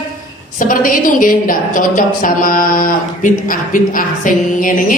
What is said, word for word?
seperti itu nggih, ndak cocok sama bid'ah bid'ah sing ngene